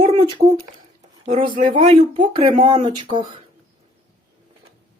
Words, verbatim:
Формочку розливаю по креманочках.